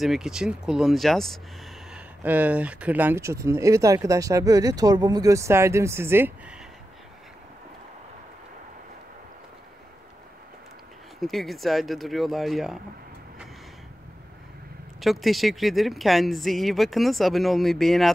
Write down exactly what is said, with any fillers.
demek için kullanacağız ee, kırlangıç otunu. Evet arkadaşlar, böyle torbamı gösterdim size. Ne güzel de duruyorlar ya. Çok teşekkür ederim. Kendinize iyi bakınız. Abone olmayı, beğeni atmayı